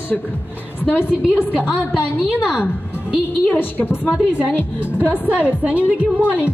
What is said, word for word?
С Новосибирска Антонина и Ирочка. Посмотрите, они красавицы, они такие маленькие.